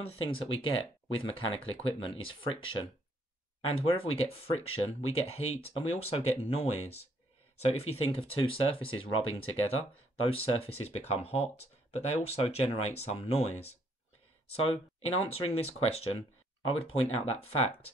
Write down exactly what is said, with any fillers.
One of the things that we get with mechanical equipment is friction. And wherever we get friction, we get heat and we also get noise. So if you think of two surfaces rubbing together, those surfaces become hot, but they also generate some noise. So in answering this question, I would point out that fact